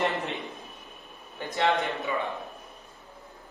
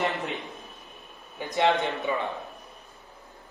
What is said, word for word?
એમ three એટલે ચાર જેમ ત્રણ આવે.